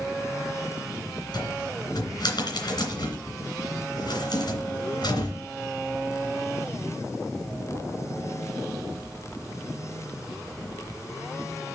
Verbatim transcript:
(no speech)